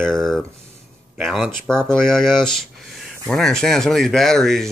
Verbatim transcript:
they're balanced properly, I guess. From what I understand, some of these batteries